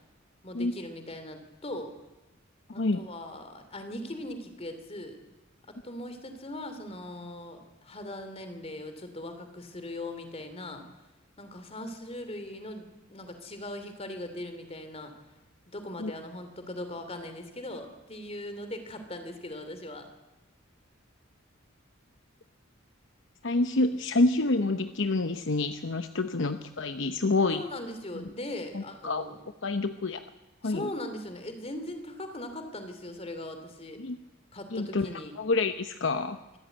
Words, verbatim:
もできるみたいなのと、あとはあニキビに効くやつ、あともう一つはその肌年齢をちょっと若くするよみたいな、なんかさん種類のなんか違う光が出るみたいな、どこまであの本当かどうかわかんないんですけどっていうので買ったんですけど、私は三種、三種類もできるんですね、その一つの機械ですごい。そうなんですよ。で、なんかお買い得や。はい、そうなんですよね。え、全然高くなかったんですよ、それが私買った時に。えっと、何個ぐらいですか？